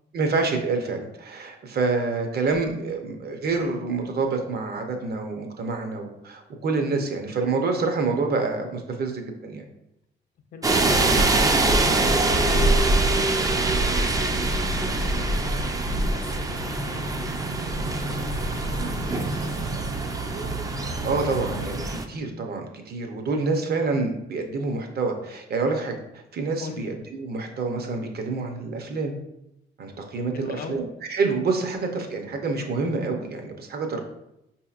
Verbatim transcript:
ما ينفعش يتقال فعلًا. فكلام م غير متطابق مع عاداتنا ومجتمعنا و وكل الناس يعني، فالموضوع الصراحة الموضوع بقى مستفز جدًا يعني. حلو جدًا. طيب آآ يعني بتحس إن أنت آآ اتأثّرت بالمجتمع الجديد ده والّا لأ؟ آه طبعًا، يعني كتير طبعًا، كتير، ودول ناس فعلًا بيقدّموا محتوى. يعني أقول لك حاجة، في ناس قُل لي. بيقدّموا محتوى مثلًا بيتكلّموا عن الأفلام، عن تقييمات حلو أوي. الأفلام، حلو، بُص حاجة تافهة يعني حاجة مش مهمة أوي يعني، بس حاجة ترفيه.